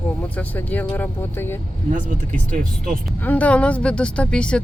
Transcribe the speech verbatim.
Це все діло працює. У нас би такий стоїв сто. Да, у нас би до ста п'ятдесят